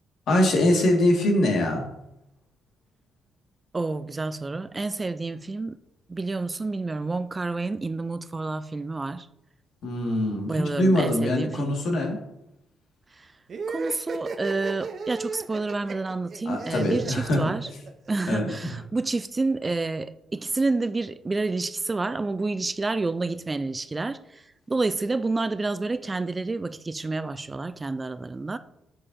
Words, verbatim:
Ayşe en sevdiğin film ne ya? O güzel soru. En sevdiğim film biliyor musun bilmiyorum. Wong Kar-wai'nin In the Mood for Love filmi var. Hmm, hiç Bayılıyorum. En duymadım. sevdiğim Yani film. konusu ne? Konusu e, ya çok spoiler vermeden anlatayım. Ha, E, tabii. bir çift var. Evet. Bu çiftin e, ikisinin de bir birer ilişkisi var ama bu ilişkiler yoluna gitmeyen ilişkiler. Dolayısıyla bunlar da biraz böyle kendileri vakit geçirmeye başlıyorlar kendi aralarında.